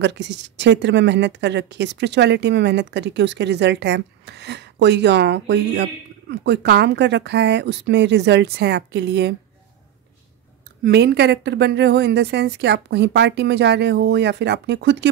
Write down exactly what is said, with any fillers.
अगर किसी क्षेत्र में मेहनत कर रखी है, स्पिरिचुअलिटी में मेहनत करी कि उसके रिज़ल्ट हैं, कोई आ, कोई आ, कोई काम कर रखा है उसमें रिज़ल्ट्स हैं आपके लिए। मेन कैरेक्टर बन रहे हो इन द सेंस कि आप कहीं पार्टी में जा रहे हो या फिर अपनी खुद की